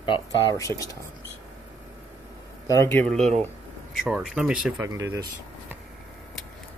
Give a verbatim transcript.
about five or six times. That'll give it a little charge. Let me see if I can do this.